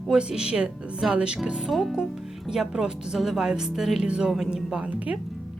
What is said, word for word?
Ось іще залишки соку. Я просто заливаю в стерилізовані банки